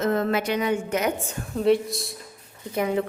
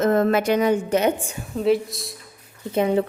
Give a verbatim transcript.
uh, maternal deaths, which you can look